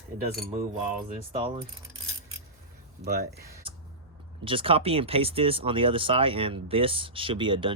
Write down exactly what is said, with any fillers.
It doesn't move while I was installing. But just copy and paste this on the other side, and this should be a done